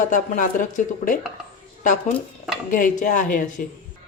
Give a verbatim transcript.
आता आपण अद्रकचे तुकडे टाकून घ्यायचे आहे असे.